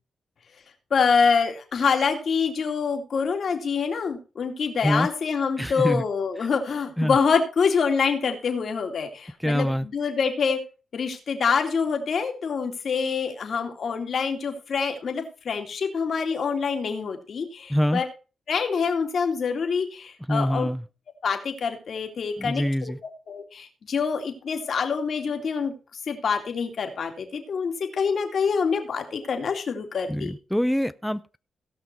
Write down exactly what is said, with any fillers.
पर हालाँकि जो कोरोना जी है ना, उनकी दया हाँ। से हम तो हाँ, बहुत कुछ ऑनलाइन करते हुए हो गए। क्या मतलब बात! दूर बैठे रिश्तेदार जो होते हैं, तो उनसे हम ऑनलाइन जो फ्रे मतलब फ्रेंडशिप हमारी ऑनलाइन नहीं होती, हाँ, पर फ्रेंड है उनसे हम ज़रूरी अ, हाँ, ऑनलाइन हाँ। बातें करते थे, जी, कनेक्शन जी। करते जो इतने सालों में जो थे उनसे बातें नहीं कर पाते थे, तो उनसे कहीं न कहीं हमने बातें करना शुरू कर जी, दी। तो ये आप